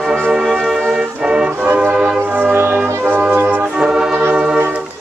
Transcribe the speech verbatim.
(no speech)